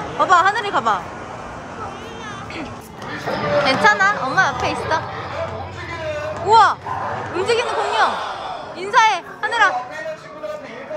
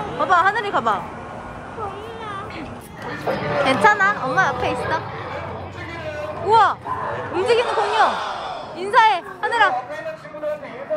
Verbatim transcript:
봐봐, 하늘이 가봐. 괜찮아? 엄마 옆에 있어. 우와! 움직이는 공룡! 인사해! 하늘아!